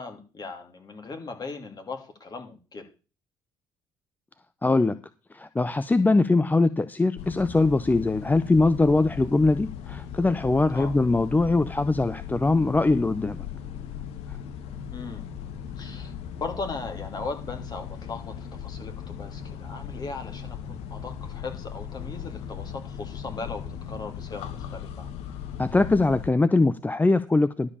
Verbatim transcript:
م يعني من غير ما أبيّن إني بارفض كلامهم كده؟ هاقول لك، لو حسيت بقى إن في محاولة تأثير، اسأل سؤال بسيط زي هل في مصدر واضح للجملة دي؟ كده الحوار آه. هيفضل موضوعي وتحافظ على احترام رأي اللي قدامك. إمم. برضه أنا يعني أوقات بانسى أو باتلخبط في تفاصيل الاقتباس كده، أعمل إيه علشان أكون أدق في حفظ أو تمييز الاقتباسات خصوصًا بقى لو بتتكرر بصيغ مختلفة؟ هتركز على الكلمات المفتاحية في كل اقتباس